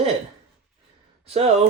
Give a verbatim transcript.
it. So